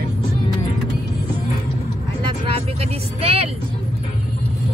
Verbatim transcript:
Ala, grabe ka, Distel.